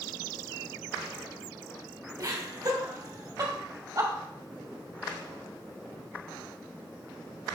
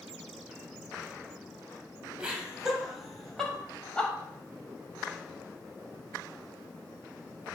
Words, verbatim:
(no speech)